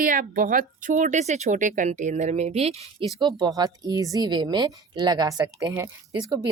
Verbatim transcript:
आप बहुत छोटे से छोटे कंटेनर में भी इसको बहुत इजी वे में लगा सकते हैं। इसको